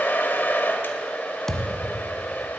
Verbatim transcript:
(no speech)